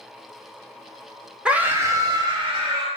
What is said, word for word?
(no speech)